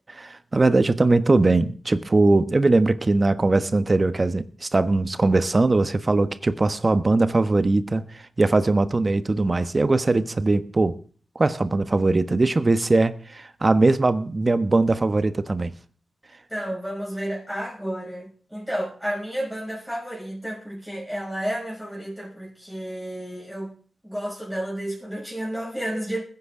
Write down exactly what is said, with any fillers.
Na verdade, eu também tô bem. Tipo, eu me lembro que na conversa anterior que a gente estávamos conversando, você falou que, tipo, a sua banda favorita ia fazer uma turnê e tudo mais. E eu gostaria de saber, pô, qual é a sua banda favorita? Deixa eu ver se é a mesma minha banda favorita também. Então, vamos ver agora. Então, a minha banda favorita, porque ela é a minha favorita, porque eu gosto dela desde quando eu tinha nove anos de